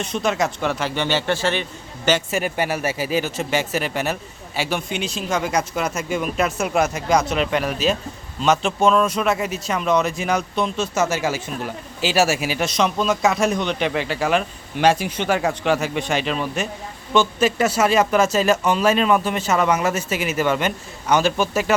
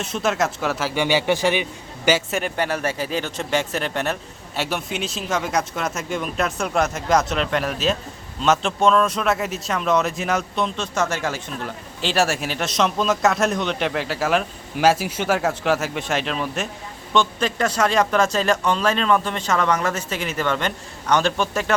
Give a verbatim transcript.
সুতার কাজ করা থাকবে। আমি একটা শাড়ির ব্যাক সাইডের প্যানেল দেখাই দিই। এটা হচ্ছে ব্যাক সাইডের প্যানেল, একদম ফিনিশিংভাবে কাজ করা থাকবে এবং টার্সেল করা থাকবে আঁচলের প্যানেল দিয়ে। মাত্র পনেরোশো টাকায় দিচ্ছি আমরা অরিজিনাল তন্তোস তাঁতের কালেকশনগুলো। এটা দেখেন, এটা সম্পূর্ণ কাঠালি হলুদ টাইপের একটা কালার, ম্যাচিং সুতার কাজ করা থাকবে শাড়িটার মধ্যে। প্রত্যেকটা শাড়ি আপনারা চাইলে অনলাইনের মাধ্যমে সারা বাংলাদেশ থেকে নিতে পারবেন। আমাদের প্রত্যেকটা